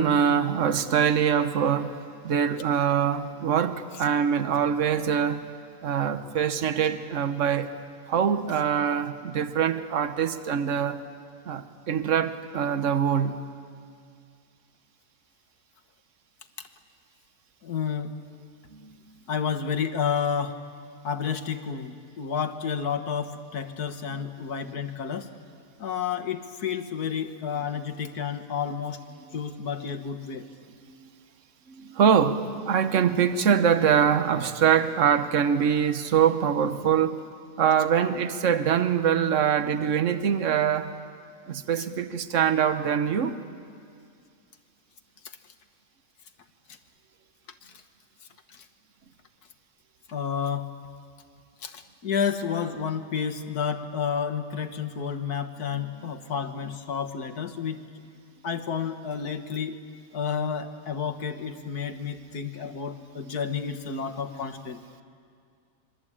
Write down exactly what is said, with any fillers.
uh, uh, style of uh, their uh, work. I am always uh, uh, fascinated uh, by how uh, different artists and uh, uh, interrupt uh, the world. Mm, I was very uh, abreistic, watch a lot of textures and vibrant colors. Uh, it feels very uh, energetic and almost choose but a good way. Oh, I can picture that uh, abstract art can be so powerful uh, when it's uh, done well. Uh, did you anything uh, specific stand out than you? Uh, yes, was one piece that uh, corrections old maps and uh, fragments of letters, which I found uh, lately uh, evocate. It's made me think about a journey. It's a lot of constant.